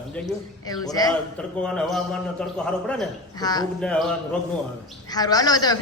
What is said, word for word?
સમજાઈ ગયું? એવું છે. તડકો અને હવામાનનો તડકો સારો પડે ને, ફૂગ ને હવાનો રોગ ન આવે. સારું, હાલો તો